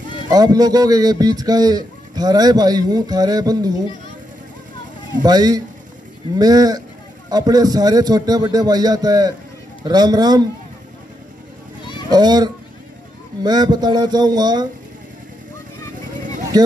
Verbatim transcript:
आप लोगों के बीच का थारे भाई हूँ, थारे बंधु हूँ। भाई मैं अपने सारे छोटे बड़े भाई आता है राम राम। और मैं बताना चाहूँगा